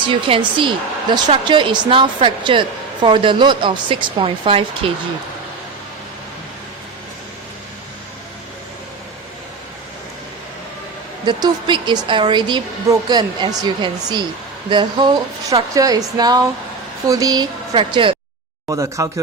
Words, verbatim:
You can see the structure is now fractured for the load of six point five kilograms. The toothpick is already broken, as you can see. The whole structure is now fully fractured. For the calculation